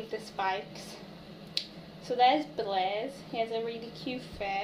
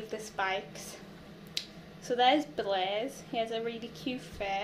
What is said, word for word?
the spikes. So there's Blaze. He has a really cute face.